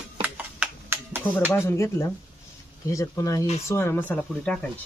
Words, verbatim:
खोबरं भाजून घेतलं की ह्याच्यात पुन्हा ही सुहाणा मसाला पुडी टाकायची.